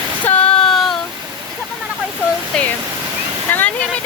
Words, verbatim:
So, isa pa man ako isulti. Nanganhimid